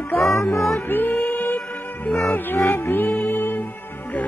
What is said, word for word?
Gamodi, nasz